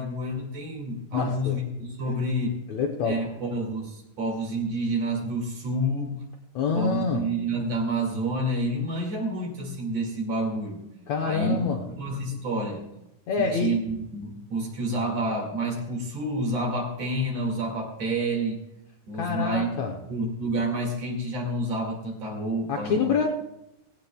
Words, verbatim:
Bueno tem alguns Massa. vídeos sobre Ele é top. é, povos, povos indígenas do sul, povos Ah, indígenas da Amazônia. Ele manja muito assim desse bagulho. Aí ele caramba. contou essa história que É, tinha e os que usava mais pro sul, usava pena, usava pele, os mais caraca. o lugar mais quente já não usava tanta Aqui no roupa. Brasil.